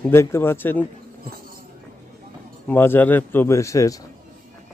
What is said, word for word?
দেখতে পাচ্ছেন মাজারে প্রবেশের